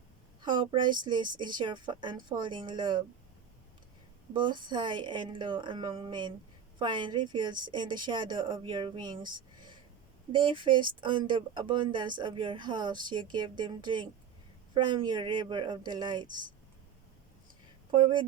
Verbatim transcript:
How priceless is your unfolding love. Both high and low among men find refuge in the shadow of your wings. They feast on the abundance of your house, you give them drink from your river of delights. For with